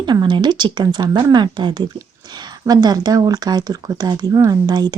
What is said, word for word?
ನಮ್ಮ ಮನೇಲಿ ಚಿಕನ್ ಸಾಂಬಾರು ಮಾಡ್ತಾಯಿದ್ದೀವಿ. ಒಂದು ಅರ್ಧ ಹೋಳು ಕಾಯಿ ತುರ್ಕೋತಾ ಇದ್ದೀವಿ. ಒಂದು ಐದು